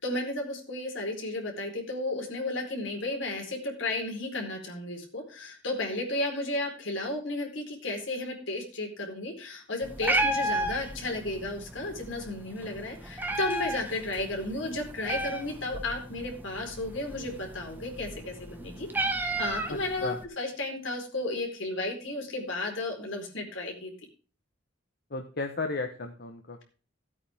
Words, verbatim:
तो मैंने जब उसको ये सारी चीज़ें बताई थी, तो उसने बोला कि नहीं भई, मैं ऐसे तो ट्राई नहीं करना चाहूँगी इसको। तो पहले तो या मुझे आप खिलाओ अपने घर की कि कैसे है, मैं टेस्ट चेक करूँगी, और जब टेस्ट मुझे ज़्यादा अच्छा लगेगा उसका, जितना सुनने में लग रहा है, तब मैं जाकर ट्राई करूँगी, और जब ट्राई करूँगी तब आप मेरे पास होगे और मुझे बताओगे कैसे-कैसे बनेगी। हाँ, तो मैंने वो अच्छा। फर्स्ट टाइम था उसको ये खिलवाई थी, उसके बाद अ, मतलब उसने ट्राई की थी। तो कैसा रिएक्शन था उनका?